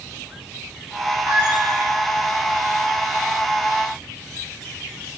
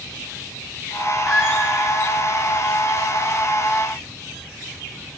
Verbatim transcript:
(no speech)